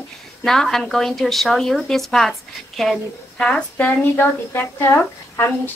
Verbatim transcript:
Now I'm going to show you this part can pass the needle detector. I'm